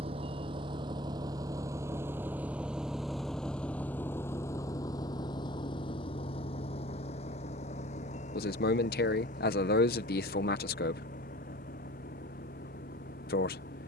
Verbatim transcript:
was as momentary as are those of the thaumatoscope. Thought